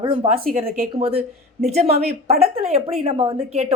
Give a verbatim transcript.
அவளும் வாசிக்கிறத கேட்கும்போது நிஜமாவே படத்தில் எப்படி நம்ம வந்து கேட்ட